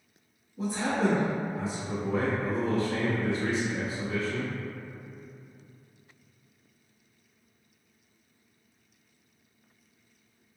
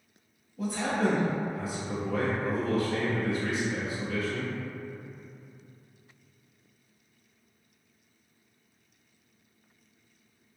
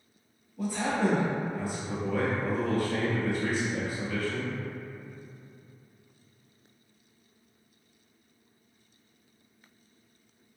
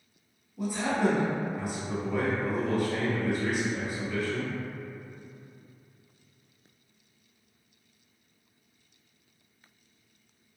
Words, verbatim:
What's happened? asked the boy, a little ashamed of his recent exhibition.